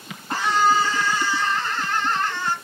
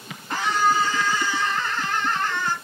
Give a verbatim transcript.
(no speech)